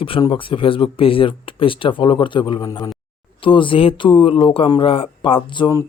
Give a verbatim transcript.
Description বক্সে Facebook পেজের পেজটা ফলো করতে ভুলবেন না। তো যেহেতু লোক আমরা পাঁচজন,